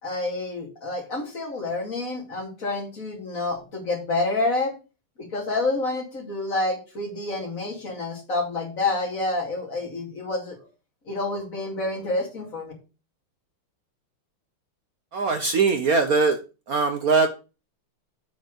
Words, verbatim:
I like I'm still learning. I'm trying to not to get better at it because I always wanted to do like three D animation and stuff like that. Yeah, it it, it was it always been very interesting for me. Oh, I see. Yeah, that I'm glad